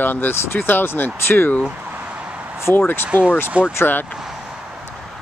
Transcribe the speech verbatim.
On this two thousand two Ford Explorer Sport Track,